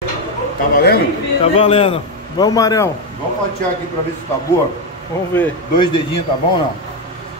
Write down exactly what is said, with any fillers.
Tá valendo? Tá valendo. Vamos, Marião. Vamos fatiar aqui pra ver se tá boa. Vamos ver. Dois dedinhos, tá bom ou não?